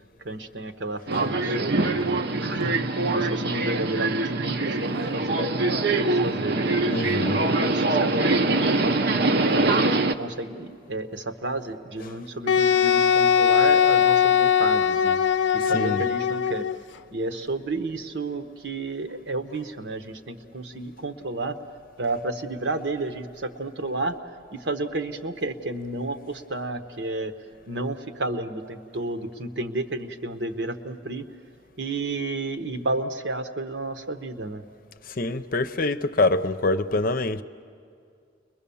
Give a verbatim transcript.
Que a gente tem aquela fala. Consegue, é, essa frase diz muito sobre conseguirmos controlar as nossas vontades, né? E fazer o que a gente não quer. E é sobre isso que é o vício, né? A gente tem que conseguir controlar, para se livrar dele, a gente precisa controlar e fazer o que a gente não quer, que é não apostar, que é não ficar lendo o tempo todo, que entender que a gente tem um dever a cumprir e, e balancear as coisas na nossa vida, né? Sim, perfeito, cara, eu concordo plenamente.